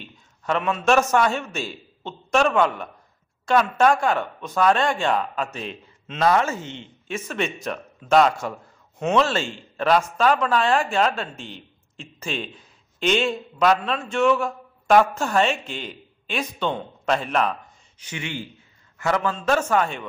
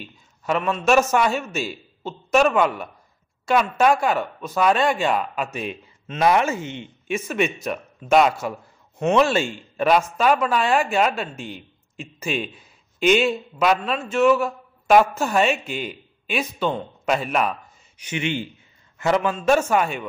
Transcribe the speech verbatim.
ਹਰਮੰਦਰ ਸਾਹਿਬ ਦੇ ਉੱਤਰ ਵੱਲ ਘੰਟਾ ਘਰ ਉਸਾਰਿਆ ਗਿਆ ਅਤੇ ਨਾਲ ਹੀ ਇਸ ਵਿੱਚ ਦਾਖਲ ਹੋਣ ਲਈ ਰਸਤਾ ਬਣਾਇਆ ਗਿਆ ਡੰਡੀ। ਇੱਥੇ ਇਹ ਵਰਣਨਯੋਗ ਤੱਥ ਹੈ ਕਿ ਇਸ ਤੋਂ ਪਹਿਲਾਂ ਸ਼੍ਰੀ ਹਰਿਮੰਦਰ ਸਾਹਿਬ